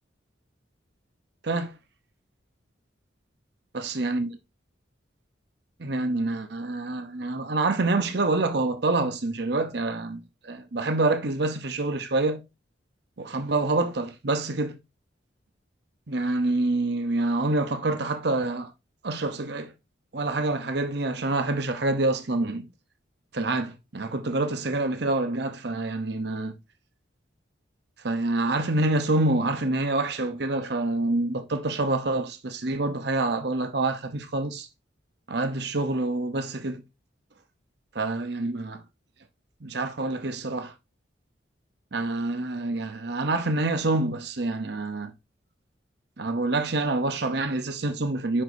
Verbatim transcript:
فاهم. بس يعني، يعني ما يعني انا عارف ان هي مشكله، بقول لك هو بطلها بس مش دلوقتي يعني. بحب اركز بس في الشغل شويه، وحابة وهبطل بس كده. يعني يعني عمري ما فكرت حتى اشرب سجاير ولا حاجه من الحاجات دي، عشان انا ما بحبش الحاجات دي اصلا في العادي. يعني كنت جربت السجاير قبل كده ورجعت، فيعني ما فيعني عارف ان هي سم وعارف ان هي وحشه وكده، فبطلت اشربها خالص. بس دي برضو حاجه بقول لك اه على خفيف خالص، على قد الشغل وبس كده. فيعني ما مش عارف اقول لك ايه الصراحه. آه يعني انا عارف ان هي سم، بس يعني آه، انا ما بقولكش يعني انا بشرب يعني ازازتين سم في اليوم.